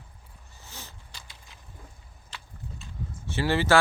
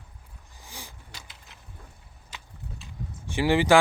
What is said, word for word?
Şimdi bir tane